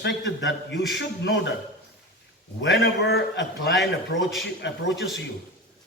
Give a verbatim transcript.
expected that you should know that whenever a client approach, approaches you